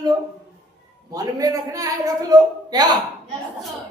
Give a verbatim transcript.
मन में रखना है, रख लो क्या?